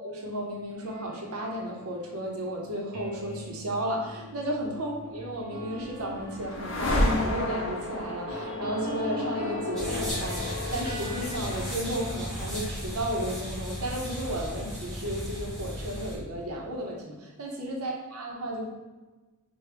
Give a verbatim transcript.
有的时候明明说好是八点的火车，结果最后说取消了，那就很痛苦，因为我明明是早上起得很早，六点就起来了，然后是为了上一个九点的班，但实际上我最后可能还会迟到五分钟，但是不是我的问题，是就是火车有一个延误的问题嘛。但其实在家的话就